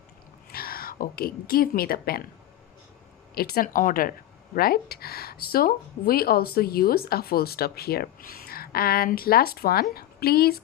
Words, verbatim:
Okay, give me the pen. It's an order, right? So we also use a full stop here. And last one, please